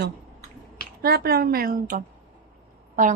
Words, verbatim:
Wala pa lang meron to.